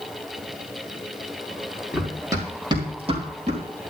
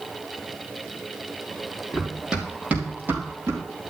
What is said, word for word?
(no speech)